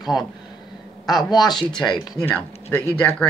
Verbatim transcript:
called uh, washi tape, you know, that you decorate